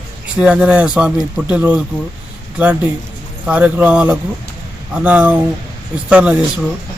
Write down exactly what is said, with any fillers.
శ్రీ ఆంజనేయ స్వామి పుట్టినరోజుకు ఇట్లాంటి కార్యక్రమాలకు అన్న విస్తరణ చేసుడు